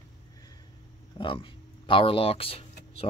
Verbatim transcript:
Um, power locks. So